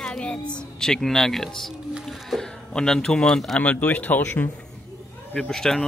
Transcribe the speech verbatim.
Nuggets. Chicken Nuggets. Und dann tun wir uns einmal durchtauschen. Wir bestellen uns